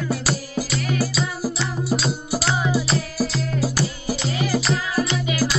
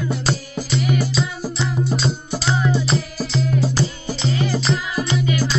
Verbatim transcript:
(no speech)